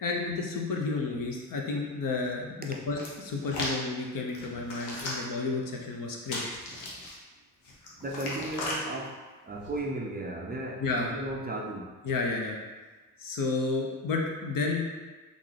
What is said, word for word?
And with the superhero movies, I think the the first superhero movie came into my mind in the Bollywood section was Crazy. The continuation of uh, Koi Mil Gaya, where Yeah, talking about Jadoo. yeah, yeah, yeah. So, but then